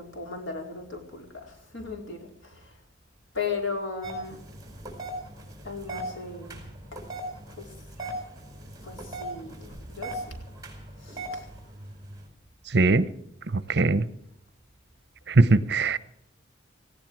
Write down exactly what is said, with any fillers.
me puedo mandar a hacer otro pulgar. Mentira. Pero... Ay, no sé. Pues, pues sí, yo sí. Sí, ok.